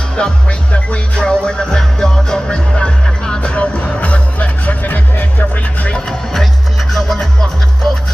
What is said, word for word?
Stop rain that we grow in the backyard or inside the hospital. Reflect, when it is to retreat. They see no one the fuck is supposed to